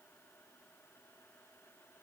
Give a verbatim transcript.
(no speech)